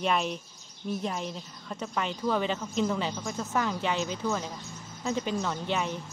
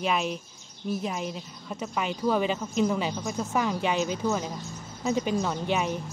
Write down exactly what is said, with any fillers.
ใยมีใยนะคะเขาจะไปทั่วเวลาเขากินตรงไหนเขาก็จะสร้างใยไว้ทั่วเลยค่ะน่าจะเป็นหนอนใย